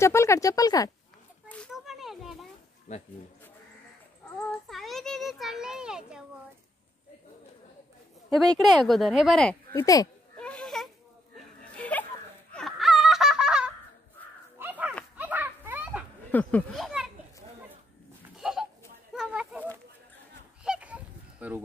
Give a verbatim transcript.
चप्पल काढ चप्पल काढ हे बघ इकडे अगोदर हे बरं आहे इथे